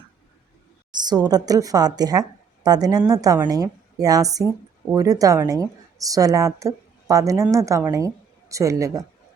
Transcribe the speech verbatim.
സൂറത്തുൽ ഫാത്തിഹ പതിനൊന്ന് തവണയും യാസീൻ ഒരു തവണയും സ്വലാത്ത് പതിനൊന്ന് തവണയും ചൊല്ലുക.